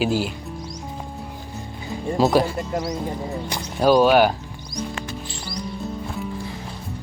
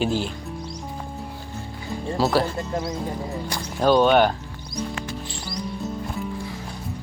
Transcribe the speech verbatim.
Hindi. Mukha. Oo ah.